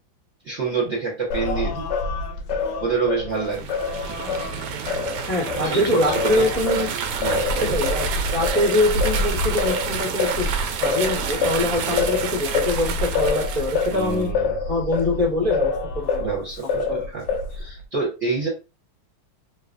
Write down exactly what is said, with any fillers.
সুন্দর দেখে একটা পেন দিয়ে দিই, ওদেরও বেশ ভালো লাগবে। হ্যাঁ, আর যেহেতু রাত্রে রাতে যেহেতু বলছি যে অনুষ্ঠানটাকে একটু তাহলে হয়তো আমাদের কিছু লাইটের ব্যবস্থা করা লাগতে পারে, সেটা আমি আমার বন্ধুকে বলে ব্যবস্থা করবো। ব্যবস্থা, হ্যাঁ। তো এই যে